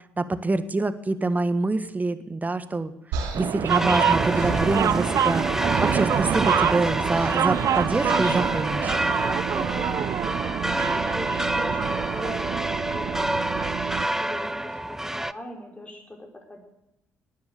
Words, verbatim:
да, подтвердила какие-то мои мысли, да, что действительно важно выделять время для себя. Вообще, спасибо тебе за, за поддержку и за помощь. Идешь что-то подходить.